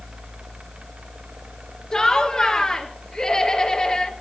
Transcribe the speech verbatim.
Ciao Mar!